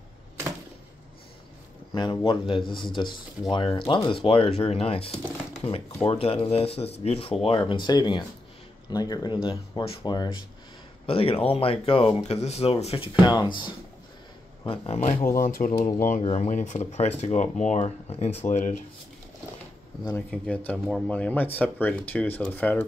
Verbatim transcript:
Man, what it is, this is just wire. A lot of this wire is very nice. You can make cords out of this. It's beautiful wire. I've been saving it. And I get rid of the worst wires. But I think it all might go because this is over fifty pounds. But I might hold on to it a little longer. I'm waiting for the price to go up more, insulated. And then I can get uh, more money. I might separate it too so the fabric